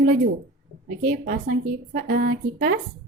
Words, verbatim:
laju. Okey, pasang kipas, uh, kipas